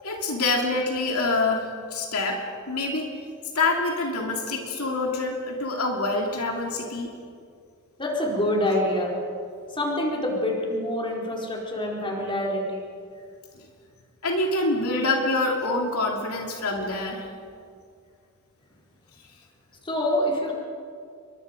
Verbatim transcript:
It's definitely a step. Maybe start with a domestic solo trip to a well traveled city. That's a good idea. Something with a bit more infrastructure and familiarity. And you can build up your own confidence from there. So, if you're